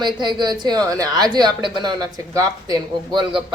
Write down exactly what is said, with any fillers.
થઈ ગયો છે અને આજે આપણે બનાવવાના છે ગાપતે ગોલગપ્પા.